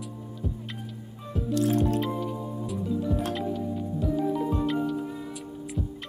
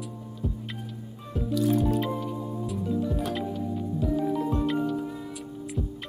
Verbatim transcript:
(no speech)